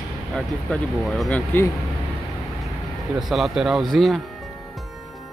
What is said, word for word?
Aqui fica de boa. Eu venho aqui, tiro essa lateralzinha.